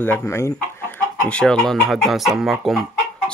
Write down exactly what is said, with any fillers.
لك معين ان شاء الله. النهارده هنسمعكم